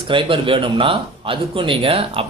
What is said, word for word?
subscriber வேணும்னா அதுக்கும் நீங்க